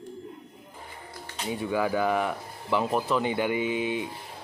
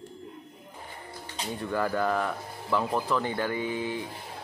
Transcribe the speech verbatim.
Ini juga ada Bang Koco nih dari